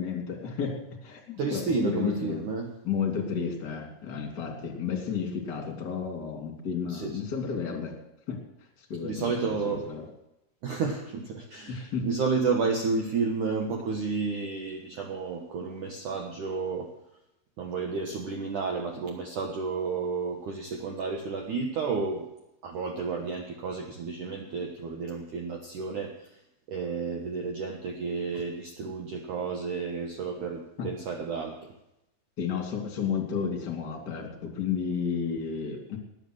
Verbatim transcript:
Tristino come film, eh? Molto triste, eh? Infatti, un bel significato, però un film sì, sì. sempre verde. Scusa, di solito di solito vai sui film un po' così, diciamo, con un messaggio, non voglio dire subliminale, ma tipo un messaggio così secondario sulla vita, o a volte guardi anche cose che semplicemente tipo vedere un film d'azione e vedere gente che distrugge cose solo per pensare ad altro. Sì, no, sono, sono molto, diciamo, aperto, quindi